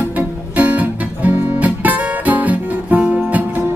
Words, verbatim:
(no speech)